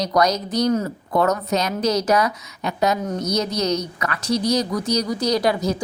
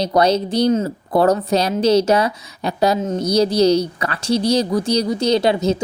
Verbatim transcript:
কয়েকদিন গরম ফ্যান দিয়ে এটা একটা ইয়ে দিয়ে এই কাঠি দিয়ে গুঁতিয়ে গুঁতিয়ে এটার ভেতর